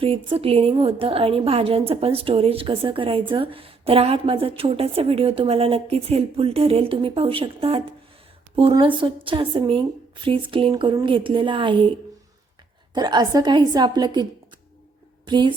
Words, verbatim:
फ्रीजचं क्लिनिंग होतं आणि भाज्यांचं पण स्टोरेज कसं करायचं, तर आहात माझा छोटासा व्हिडिओ तुम्हाला नक्कीच हेल्पफुल ठरेल. तुम्ही पाहू शकतात पूर्ण स्वच्छ असं मी फ्रीज क्लीन करून घेतलेलं आहे. तर असं काहीसं आपलं कि फ्रीज